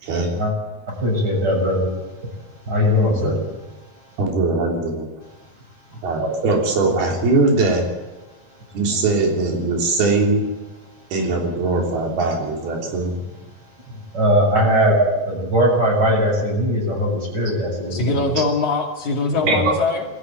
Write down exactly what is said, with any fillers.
I appreciate that, brother. How you doing, sir? I'm good. How you doing? Uh, so, so I hear that you said that you're saved and you have a glorified body. Is that true? Uh, I have a glorified body that's in me. It's the Holy Spirit that's in me. See what I'm talking about? See what I'm talking about, Messiah?